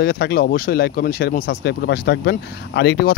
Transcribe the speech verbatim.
থাকলে অবশ্যই like comment share এবং সাবস্ক্রাইব করে পাশে থাকবেন। আর একটি কথা